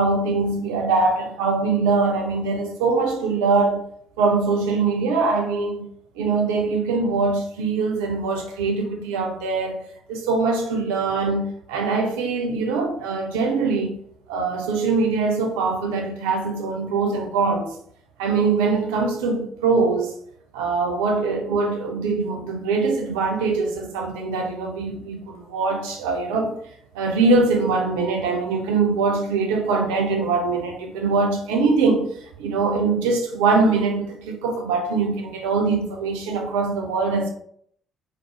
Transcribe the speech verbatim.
how things we adapt and how we learn. I mean, there is so much to learn from social media. I mean, you know, then you can watch reels and watch creativity out there. There's so much to learn, and I feel, you know, uh, generally, uh, social media is so powerful that it has its own pros and cons. I mean, when it comes to pros, uh, what what the, the greatest advantages is something that, you know, we, we could watch, uh, you know, uh, reels in one minute. I mean, you can watch creative content in one minute. You can watch anything, you know, in just one minute with a click of a button. You can get all the information across the world as